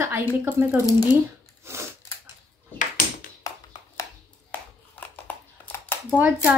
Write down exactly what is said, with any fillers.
Eye makeup में करूँगी। बहुत